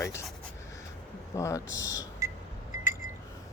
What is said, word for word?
right. But